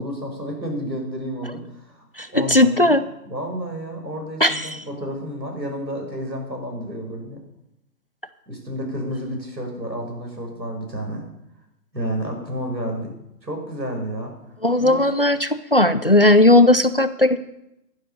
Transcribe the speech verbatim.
bulursam sana göndereyim onu. Cidden. Vallahi ya, orada işte fotoğrafım var. Yanımda teyzem falan duruyor böyle. Üstümde kırmızı bir tişört var. Altımda şort var bir tane. Yani aklıma geldi. Çok güzeldi ya. O zamanlar çok vardı. Yani yolda, sokakta